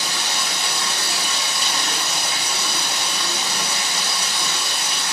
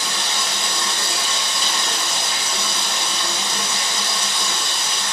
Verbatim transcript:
(no speech)